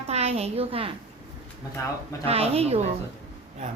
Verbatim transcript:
ถ่ายให้อยู่ค่ะเมื่อเช้าเมื่อเช้าถ่ายให้อยู่